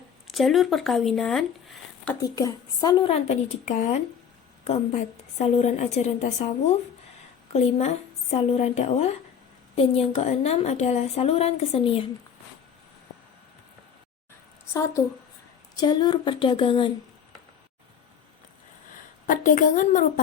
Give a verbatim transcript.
jalur perkawinan, ketiga saluran pendidikan, keempat saluran ajaran tasawuf, kelima saluran dakwah, dan yang keenam adalah saluran kesenian. satu. Jalur perdagangan. Perdagangan merupakan